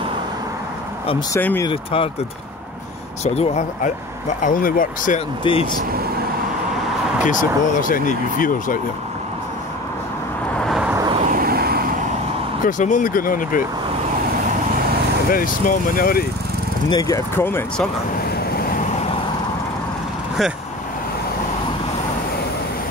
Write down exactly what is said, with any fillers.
I'm semi-retarded, so I don't have, I, I only work certain days, in case it bothers any of you viewers out there. Of course, I'm only going on about a very small minority of negative comments, aren't I?